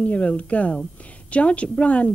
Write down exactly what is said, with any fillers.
year old girl. Judge Brian